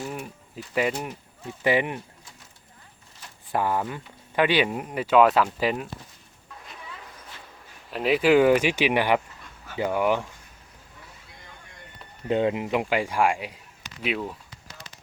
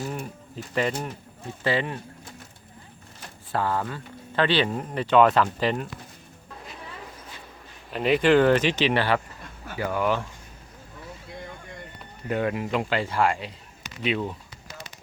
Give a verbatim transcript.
มีเต็นท์มีเต็นท์สามเท่าที่เห็นในจอสามเต็นท์อันนี้คือที่กินนะครับเดี๋ยวเดินลงไปถ่ายวิว